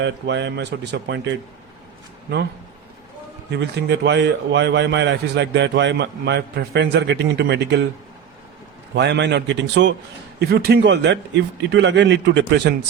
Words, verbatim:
that why am I so disappointed? No, he will think that why why why my life is like that, why my, my friends are getting into medical, why am I not getting? So if you think all that, if it will again lead to depression.